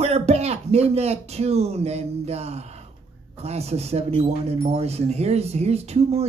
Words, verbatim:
We're back. Name That Tune and uh, Class of seventy-one and Morrison. Here's here's two more.